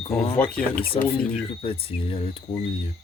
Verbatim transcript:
Quand on voit qu'il y a un trou au milieu. Plus petit, il y a le trou au milieu.